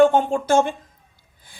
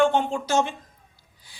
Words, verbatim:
কম পড়তে হবে।